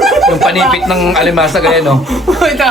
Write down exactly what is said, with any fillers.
Yung panipit ng alimasa, gaya no?